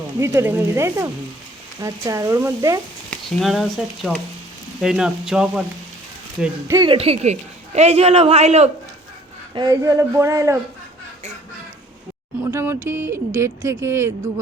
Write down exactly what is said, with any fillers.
ভিতরে মুড়ি, তাই তো? আচ্ছা, আর ওর মধ্যে সিঙ্গাড়া আছে, চপ, এই না চপ আর পেঁয়াজি। ঠিক আছে, ঠিক আছে। এই যে হলো ভাই লোক, এই যে হলো বোনাই লোক। মোটামুটি দেড় থেকে দু